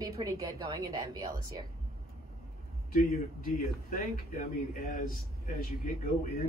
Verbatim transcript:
be pretty good going into M V L this year. Do you do you think? I mean, as as you get go in.